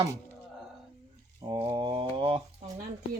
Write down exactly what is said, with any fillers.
อ๋อห้องน้ำทิ่ม